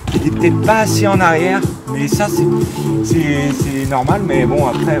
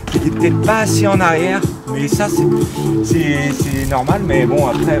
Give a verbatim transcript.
J'étais peut-être pas assez en arrière, mais ça c'est normal, mais bon après